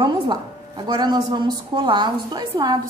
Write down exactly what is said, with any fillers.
Vamos lá. Agora, nós vamos colar os dois lados